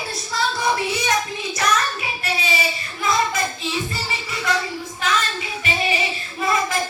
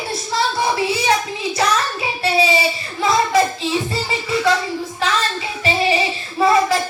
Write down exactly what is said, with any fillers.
दुश्मन को भी अपनी जान कहते हैं, मोहब्बत की इसी मिट्टी को हिंदुस्तान कहते हैं, मोहब्बत